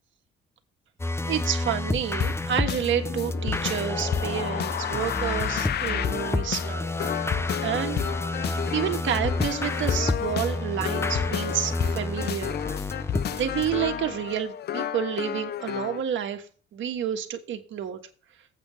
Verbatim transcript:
It's funny, I relate to teachers, parents, workers in movies now. And even characters with the small lines feels familiar. They feel like a real people living a normal life we used to ignore.